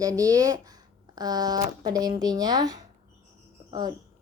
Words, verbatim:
Jadi uh, pada intinya uh,